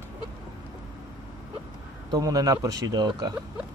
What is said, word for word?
Tomu nenaprší do oka.